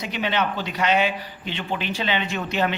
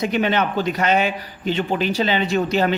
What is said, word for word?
जैसे कि मैंने आपको दिखाया है कि जो पोटेंशियल एनर्जी होती है हमें